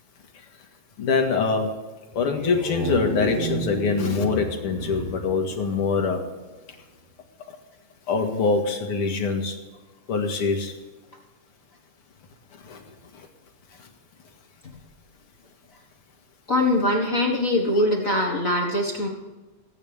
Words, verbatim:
Then uh, Aurangzeb changed uh, directions again, more expensive but also more uh, outbox religions, policies. On one hand, he ruled the largest